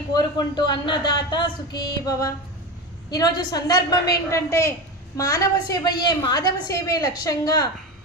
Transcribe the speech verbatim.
కోరుకుంటూ అన్నదాత సుఖీ భవ. ఈరోజు సందర్భం ఏంటంటే మానవ సేవయే మాధవ సేవే లక్ష్యంగా